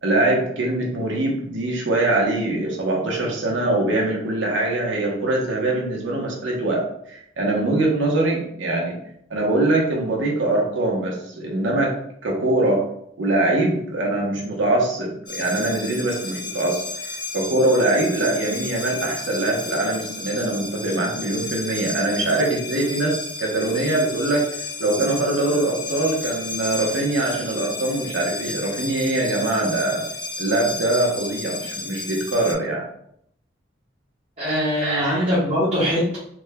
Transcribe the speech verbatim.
اللاعب كلمة مريب دي شوية عليه، سبعتاشر سنة وبيعمل كل حاجة. هي الكرة الذهبية بالنسبة له مسألة وقت. يعني من وجهة نظري، يعني أنا بقول لك امبابي كأرقام بس، إنما ككورة ولاعيب أنا مش متعصب. يعني أنا مدريدي بس مش متعصب. ككورة ولاعيب لا، يمين يامال أحسن لاعب في العالم السنة دي، أنا متفق معاك مليون في المية. أنا مش عارف إزاي في ناس كتالونية بتقول لك لو كانوا خدوا دوري الأبطال كان رافينيا عشان الأرقام ومش عارف إيه. رافينيا إيه يا جماعة؟ ده اللاعب ده فظيع، مش مش بيتكرر يعني. آه عندك برضه حتة